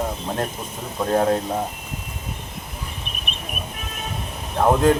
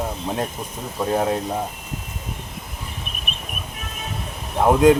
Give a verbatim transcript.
ಮನೆ ಕುಸಿದ್ರು ಪರಿಹಾರ ಇಲ್ಲ, ಯಾವುದೇ